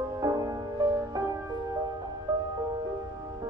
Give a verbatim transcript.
(no speech)